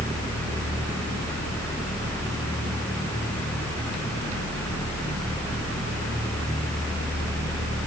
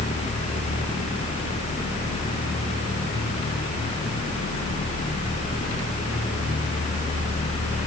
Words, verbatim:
(no speech)